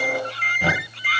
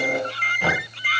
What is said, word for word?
(no speech)